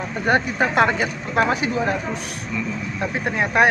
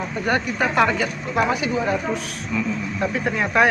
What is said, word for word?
Padahal kita target utama sih dua ratus, mm-hmm. tapi ternyata